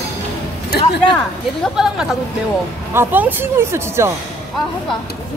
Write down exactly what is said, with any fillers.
아, 야, 얘도 혓바닥만 닫아도 매워. 아, 뻥치고 있어, 진짜. 아, 해봐.